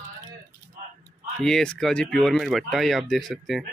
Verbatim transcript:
ये इसका जी pure made भट्टा, ये आप देख सकते हैं।